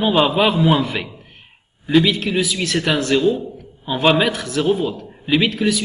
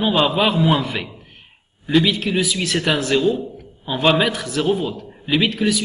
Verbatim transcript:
on va avoir moins V. Le bit qui le suit, c'est un zéro, on va mettre zéro volts. Le bit qui le suit,